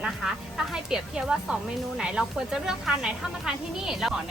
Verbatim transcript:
นะคะถ้าให้เปรียบเทียบว่าสองเมนูไหนเราควรจะเลือกทานไหนถ้ามาทานที่นี่แล้ว